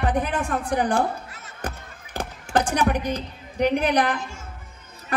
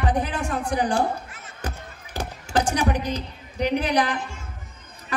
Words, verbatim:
పదిహేడవ సంవత్సరంలో వచ్చినప్పటికీ రెండు వేల